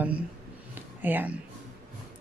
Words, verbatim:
Ayan.